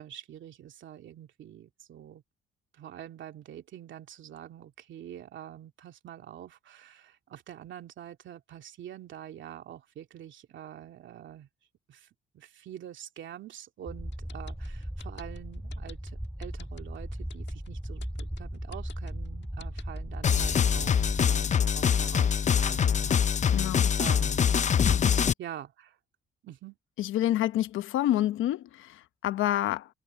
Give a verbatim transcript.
schwierig ist da irgendwie so vor allem beim Dating dann zu sagen: „Okay, ähm, pass mal auf.“ Auf der anderen Seite passieren da ja auch wirklich, äh, äh, v viele Scams und, äh, vor allem alt ältere Leute, die sich nicht so damit auskennen, äh, fallen dann Ja. Mhm. Ich will ihn halt nicht bevormunden, aber